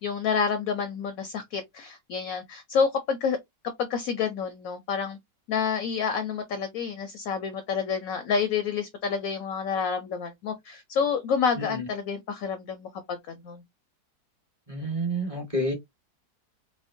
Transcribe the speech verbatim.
yung nararamdaman mo na sakit, ganyan. So kapag ka kapag kasi gano'n 'no, parang nai-aano mo talaga, eh, nasasabi mo talaga na naire-release mo talaga yung mga nararamdaman mo. So gumagaan Mm. talaga yung pakiramdam mo kapag gano'n. Hmm, okey.